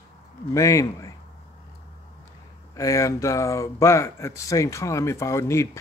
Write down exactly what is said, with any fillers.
mainly. And uh, but at the same time, if I would need